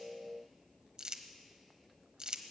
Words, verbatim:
(no speech)